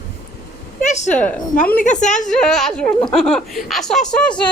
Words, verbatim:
এসো মামনির কাছে আসো আসো আসো আসো আসো